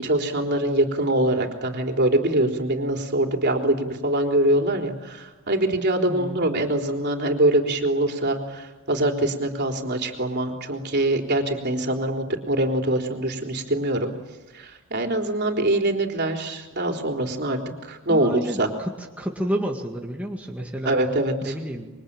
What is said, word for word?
çalışanların yakını olaraktan hani böyle biliyorsun beni nasıl orada bir abla gibi falan görüyorlar ya. Hani bir ricada Hmm. bulunurum en azından hani böyle bir şey olursa pazartesine kalsın açıklama. Çünkü gerçekten insanların mot- moral motivasyon düşsün istemiyorum. Ya en azından bir eğlenirler. Daha sonrasında artık ne Ama aynen olursa. kat, katılım azalır biliyor musun? Mesela Evet, ne evet. bileyim